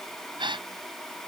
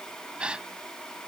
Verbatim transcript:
(no speech)